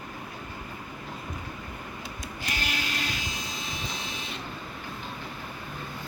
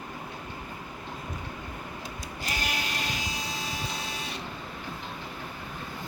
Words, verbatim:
(no speech)